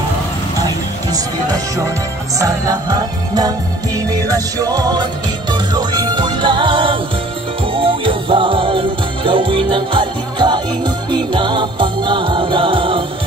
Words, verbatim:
ay inspirasyon sa lahat ng henerasyon. Ituloy mo lang, Kuya Val, gawin ang adikaing pinapangarap.